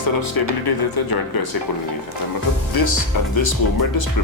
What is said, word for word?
तरफ स्टेबिलिटी देता है, जॉइंट को ऐसे खोलने नहीं देता। मतलब this and this movement is